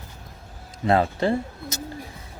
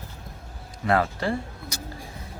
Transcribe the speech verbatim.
Ne yaptı?